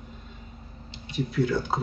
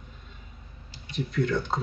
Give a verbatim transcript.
Теперь открою